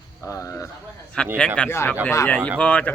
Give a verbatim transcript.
หักแพงกันครับเนี่ยใหญ่พ่อจะ